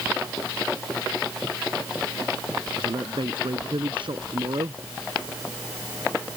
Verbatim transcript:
An update to a village shop tomorrow.